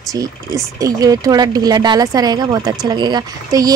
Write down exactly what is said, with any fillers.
जी इस ये थोड़ा ढीला डाला सा रहेगा, बहुत अच्छा लगेगा। तो ये